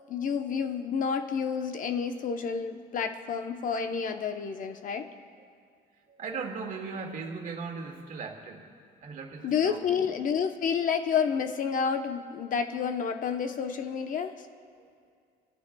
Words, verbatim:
You you've not used any social platform for any other reasons, right? I don't know. Maybe my Facebook account is still active. I will have to Do just you log in. feel do you feel like you're missing out that you are not on the social medias?